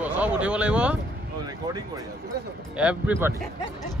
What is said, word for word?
सब उठिब লাগিব ৰেকৰ্ডিং কৰি আছে এভৰিবডি